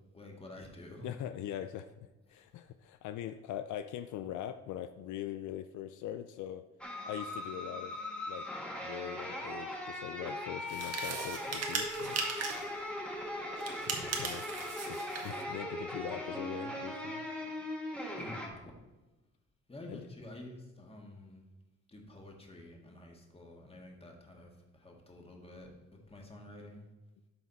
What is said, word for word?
like what I do. Yeah, exactly. I mean, I, I came from rap when I really, really first started, so I used to do a lot of like really, like, just like rap first and then kind of first beats. Make it two rappers in there. Yeah, I get you. I used to um, do poetry in high school, and I think that kind of helped a little bit with my songwriting.